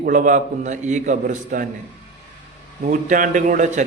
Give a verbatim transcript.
ഉളവാക്കുന്ന ഈ ഖബർസ്ഥാന് നൂറ്റാണ്ടുകളുടെ